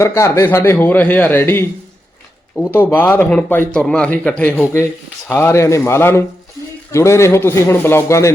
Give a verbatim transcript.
ਫਿਰ ਘਰ ਦੇ ਸਾਡੇ ਹੋ ਰਹੇ ਆ ਰੈਡੀ। ਉਹ ਤੋਂ ਬਾਅਦ ਹੁਣ ਭਾਈ ਤੁਰਨਾ ਅਸੀਂ ਇਕੱਠੇ ਹੋ ਕੇ ਸਾਰਿਆਂ ਨੇ ਮਾਲਾ ਨੂੰ। ਜੁੜੇ ਰਹੋ ਤੁਸੀਂ ਹੁਣ ਬਲੌਗਾਂ ਦੇ